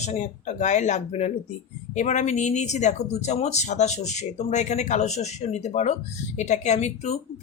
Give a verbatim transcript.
সঙ্গে একটা গায়ে লাগবে না লতি। এবার আমি নিয়ে নিয়েছি দেখো দু চামচ সাদা সর্ষে, তোমরা এখানে কালো সর্ষেও নিতে পারো। এটাকে আমি একটু